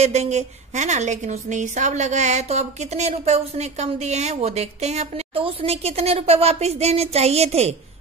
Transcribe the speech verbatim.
दे देंगे, है ना। लेकिन उसने हिसाब लगाया है, तो अब कितने रुपए उसने कम दिए हैं वो देखते हैं अपने। तो उसने कितने रुपए वापस देने चाहिए थे